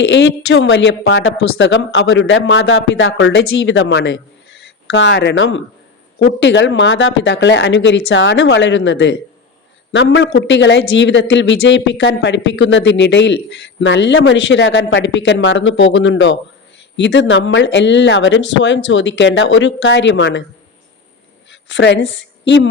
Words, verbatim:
ഏറ്റവും വലിയ പാഠപുസ്തകം അവരുടെ മാതാപിതാക്കളുടെ ജീവിതമാണ്. കാരണം കുട്ടികൾ മാതാപിതാക്കളെ അനുകരിച്ചാണ് വളരുന്നത്. നമ്മൾ കുട്ടികളെ ജീവിതത്തിൽ വിജയിപ്പിക്കാൻ പഠിപ്പിക്കുന്നതിനിടയിൽ നല്ല മനുഷ്യരാകാൻ പഠിപ്പിക്കാൻ മറന്നു പോകുന്നുണ്ടോ? ഇത് നമ്മൾ എല്ലാവരും സ്വയം ചോദിക്കേണ്ട ഒരു കാര്യമാണ്. ഫ്രണ്ട്സ്, ഈ